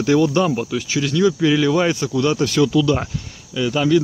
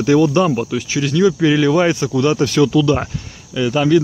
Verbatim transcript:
Это его дамба, то есть через нее переливается куда-то все туда. Там видно